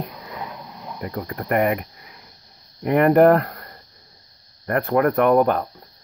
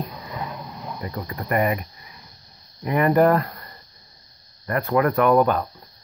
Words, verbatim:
Take a look at the tag. And uh, that's what it's all about.